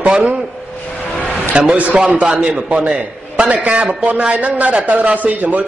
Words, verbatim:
ប៉ុនតែមួយស្គមតាមានប្រពន្ធទេប៉ុន្តែការប្រពន្ធហើយហ្នឹងនៅតែទៅរកស៊ីជាមួយ